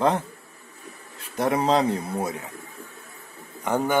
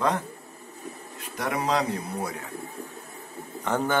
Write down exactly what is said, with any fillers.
Штормами моря. Она